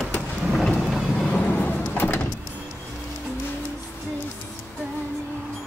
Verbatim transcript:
(no speech)